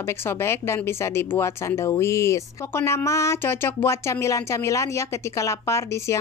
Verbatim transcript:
sobek-sobek dan bisa dibuat sandwich. Pokoknya mah cocok buat camilan-camilan ya ketika lapar di siang